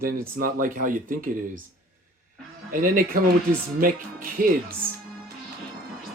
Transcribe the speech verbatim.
then it's not like how you think it is. And then they come up with this mech kids.